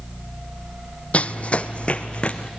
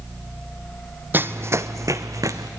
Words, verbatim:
(no speech)